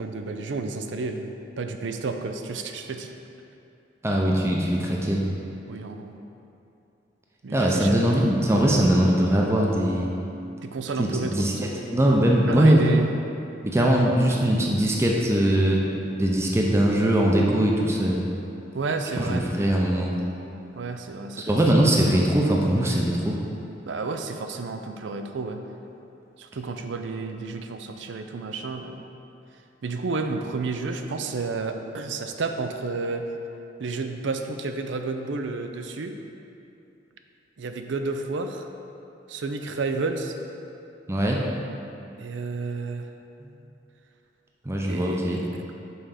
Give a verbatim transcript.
de, bah, les jeux, on les installait, euh, pas du Play Store, quoi, si tu vois ce que je veux dire. Ah oui, tu, tu les craquais. Oui, hein. Mais Ah, ouais, ça me donne envie. Tu sais, en vrai, ça me donne envie de réavoir des, des consoles un des peu petites rétro. disquettes. Non, même, ouais, mais, mais carrément, juste une petite disquette, euh, des disquettes d'un jeu en déco et tout, ça, Ouais, c'est ça, je vrai. le ferais à un moment. Ouais, c'est vrai, ça Parce peut qu'en être vrai, maintenant, sympa. c'est rétro, enfin, pour nous, c'est rétro. Bah ouais, c'est forcément un peu plus rétro, ouais. Surtout quand tu vois les, les jeux qui vont sortir et tout, machin. Mais du coup, ouais, mon premier jeu, je pense, euh, ça se tape entre euh, les jeux de baston qui avaient Dragon Ball euh, dessus. Il y avait God of War, Sonic Rivals Ouais, et, euh, moi, je vois, ok. et